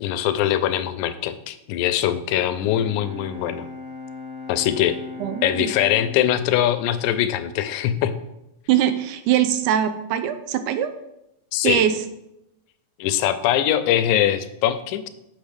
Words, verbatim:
y nosotros le ponemos merquén y eso queda muy, muy, muy bueno. Así que Oh. es diferente nuestro, nuestro picante. ¿Y el zapallo? ¿Zapallo? ¿Qué Sí, es? el zapallo es, es pumpkin